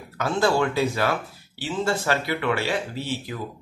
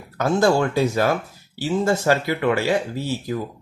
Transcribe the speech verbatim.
அந்த வோல்டேஜ் தான் இந்த சர்க்யூட்டோடைய V E Q.